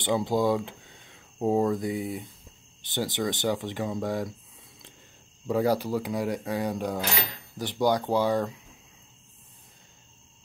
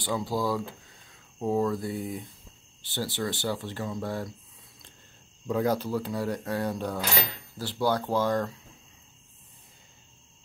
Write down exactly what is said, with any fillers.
unplugged or the sensor itself has gone bad. But I got to looking at it, and uh, this black wire